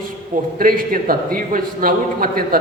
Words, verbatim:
por três tentativas. Na última tentativa